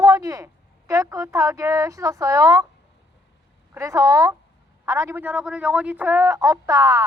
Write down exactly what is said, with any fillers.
영원히 깨끗하게 씻었어요. 그래서 하나님은 여러분을 영원히 죄 없다